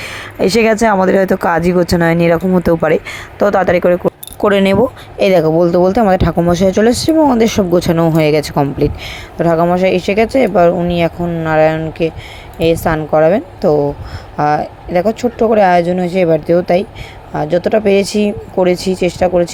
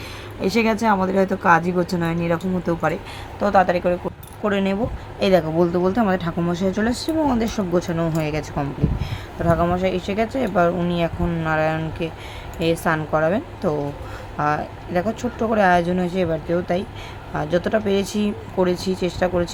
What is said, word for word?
এসে গেছে, আমাদের হয়তো কাজই গোছানো হয়নি, এরকম হতেও পারে। তো তাড়াতাড়ি করে করে নেব। এই দেখো বলতে বলতে আমাদের ঠাকুরমশাই চলে এসেছে এবং আমাদের সব গোছানো হয়ে গেছে কমপ্লিট। তো ঠাকুরমশাই এসে গেছে, এবার উনি এখন নারায়ণকে এই স্নান করাবেন। তো দেখো ছোট্ট করে আয়োজন হয়েছে এবারতেও, তাই যতটা পেরেছি করেছি, চেষ্টা করেছি